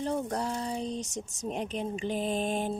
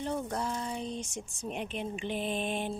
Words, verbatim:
Hello guys, it's me again, Glenn.